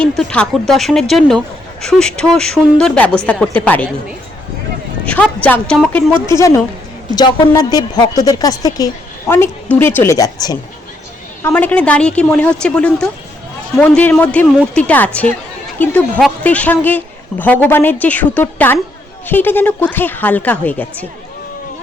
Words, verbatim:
কিন্তু ঠাকুর দর্শনের জন্য সুষ্ঠু সুন্দর ব্যবস্থা করতে পারেনি। সব জাঁকজমকের মধ্যে যেন জগন্নাথ দেব ভক্তদের কাছ থেকে অনেক দূরে চলে যাচ্ছেন। আমার এখানে দাঁড়িয়ে কি মনে হচ্ছে বলুন তো? মন্দিরের মধ্যে মূর্তিটা আছে, কিন্তু ভক্তের সঙ্গে ভগবানের যে সুতোর টান সেইটা যেন কোথায় হালকা হয়ে গেছে।